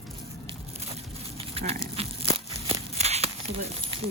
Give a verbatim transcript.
All right. So let's see.